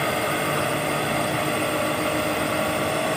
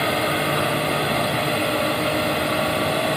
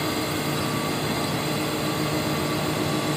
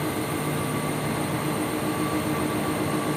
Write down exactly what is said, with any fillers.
(no speech)